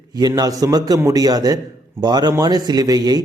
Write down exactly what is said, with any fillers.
என்னால் சுமக்க முடியாத பாரமான சிலுவையை